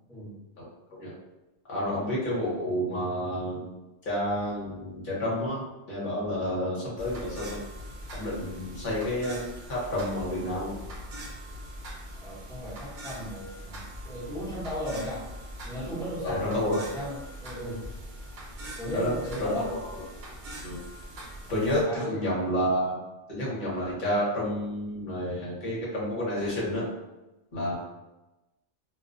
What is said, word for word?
Ừ, công công nhận. À, rồi ông biết cái vụ mà cha cha Trump á, nghe bảo là sắp tới gọi sao ta, ông định xây cái tháp Trump ở Việt Nam không? Ờ, không phải tháp Trump mà ờ, bốn trăm tower rồi ạ. Nói chung bất động À, sản Trump Tower. Việt Nam. Ừ, ừ. Tôi biết Đó là xây Trump. đó. Ừ. Tôi nhớ không nhầm là tôi nhớ không nhầm là cha Trump này, cái cái Trump Organization á, là